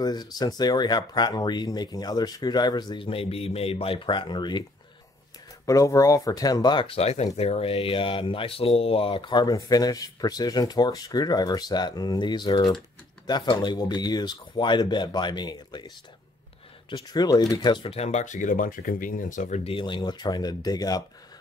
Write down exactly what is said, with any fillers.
Since they already have Pratt and Reed making other screwdrivers, these may be made by Pratt and Reed. But overall, for ten bucks, I think they're a uh, nice little uh, carbon finish precision torque screwdriver set, and these are definitely will be used quite a bit by me, at least. Just truly because for ten bucks you get a bunch of convenience over dealing with trying to dig up